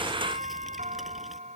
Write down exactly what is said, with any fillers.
(no speech)